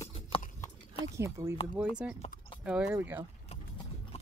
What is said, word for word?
I can't believe the boys aren't... Oh, here we go.